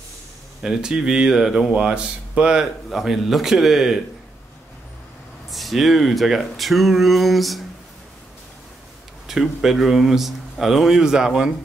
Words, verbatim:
and a T V that I don't watch. But I mean, look at it. It's huge. I got two rooms, two bedrooms. I don't use that one.